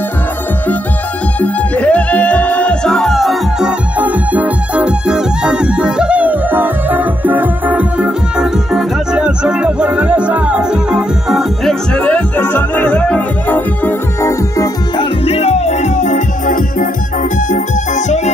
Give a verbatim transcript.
Gracias, Sonido Fortaleza. Excelente sonido. Carlino.